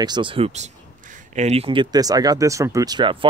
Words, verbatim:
makes those hoops. And you can get this, I got this from Bootstrap Farm.